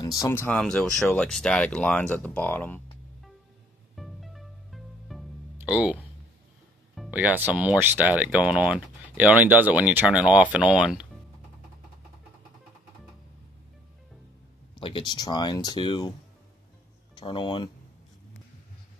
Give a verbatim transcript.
and sometimes it will show like static lines at the bottom. Ooh, we got some more static going on. It only does it when you turn it off and on. Like it's trying to turn on.